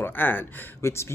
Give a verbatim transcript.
Quran, which